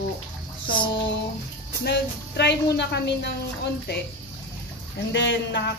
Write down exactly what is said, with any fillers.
So, nag-try muna kami ng onte. And then,